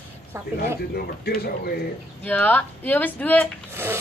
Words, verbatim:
Sapi nek. Ya, ya wis duwe